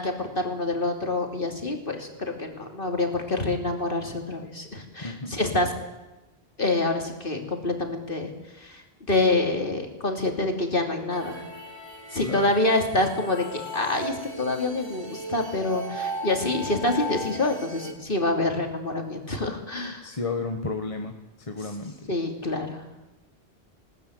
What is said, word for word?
que aportar uno del otro y así, pues creo que no, no habría por qué reenamorarse otra vez. Si estás eh, ahora sí que completamente de, consciente de que ya no hay nada. Si todavía estás como de que, ay, es que todavía me gusta, pero... Y así, si estás indeciso, entonces sí, sí va a haber reenamoramiento. Sí va a haber un problema, seguramente. Sí, claro.